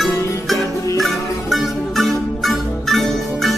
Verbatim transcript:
(no speech)